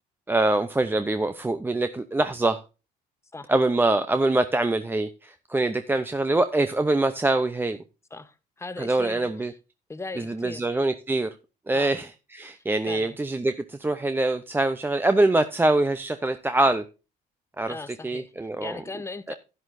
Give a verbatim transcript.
آآ وفجأة بيوقفوك بيقول لك لحظة صح، قبل ما قبل ما تعمل هي، تكون بدك تعمل شغلة وقّف قبل ما تساوي هي، صح، هذا هذول أنا إشي ب بضايق بز كتير. بيزعجوني كتير، إيه، آه، يعني فعلًا، بتيجي بدك أنت تروحي ل تساوي شغلة قبل ما تساوي هالشغلة تعال، آه عرفتِ كيف؟ صحيح، يعني إنه كأنه أنت